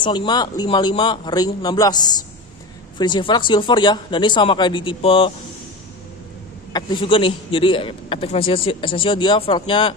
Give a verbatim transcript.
nol lima lima lima ring enam belas. Finishing velg silver ya, dan ini sama kayak di tipe aktif juga nih. Jadi Active Essential dia velgnya